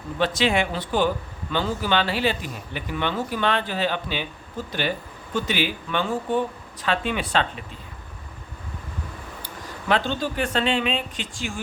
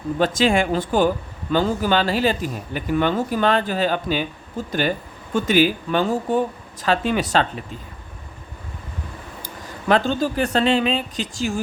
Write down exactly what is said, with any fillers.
बच्चे हैं उसको मंगू की माँ नहीं लेती हैं, लेकिन मंगू की माँ जो है अपने पुत्र पुत्री मंगू को छाती में साट लेती है। मातृत्व के स्नेह में खिंची हुई